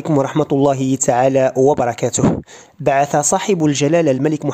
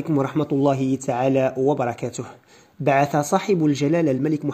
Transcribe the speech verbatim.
ورحمة الله تعالى وبركاته. بعث صاحب الجلالة الملك